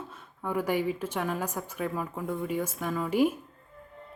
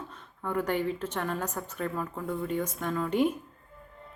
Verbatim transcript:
ಅವರು ದಯವಿಟ್ಟು ಚಾನಲ್ನ ಸಬ್ಸ್ಕ್ರೈಬ್ ಮಾಡಿಕೊಂಡು ವಿಡಿಯೋಸ್ನ ನೋಡಿ.